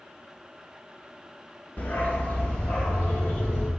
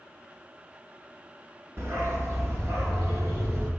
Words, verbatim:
(no speech)